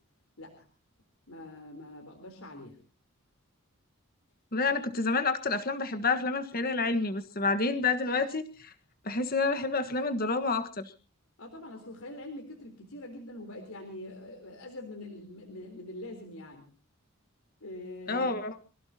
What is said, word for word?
لا، ما ما بقدرش عليها. لا انا كنت زمان اكتر افلام بحبها افلام الخيال العلمي، بس بعدين بقى دلوقتي بحس ان انا بحب افلام الدراما اكتر. اه طبعا، اصل الخيال العلمي كترت كتيره جدا وبقت يعني آه، ازيد من ال- من من اللازم يعني. آه، اه